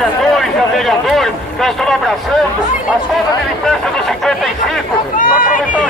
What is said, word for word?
Vereadores e a vereadores já estão abraçando as formas de militância do cinquenta e cinco.